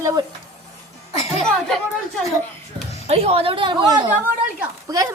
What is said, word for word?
അയ്യോ